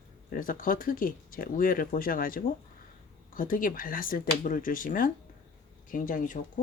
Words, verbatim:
그래서 겉흙이 제 우열을 보셔가지고 겉흙이 말랐을 때 물을 주시면 굉장히 좋고,